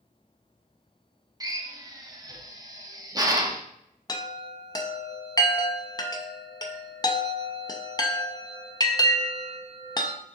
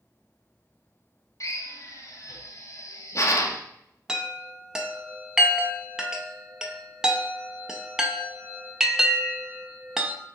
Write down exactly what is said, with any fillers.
(no speech)